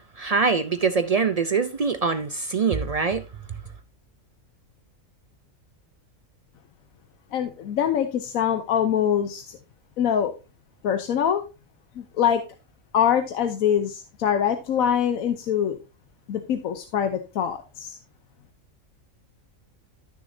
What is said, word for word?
Hi, because again, this is the unseen, right? And that make it sound almost, you know, personal, like art as this direct line into the people's private thoughts.